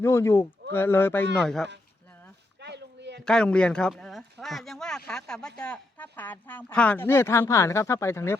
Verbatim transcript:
นู่นอยู่เลยไปอีกหน่อยครับใกล้โรงเรียนใกล้โรงเรียนครับว่ายังว่าขากลับว่าจะถ้าผ่านทางผ่านเนี่ยทางผ่านนะครับถ้าไปทางนี้